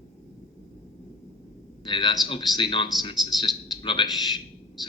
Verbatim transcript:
No, that's obviously nonsense. It's just rubbish.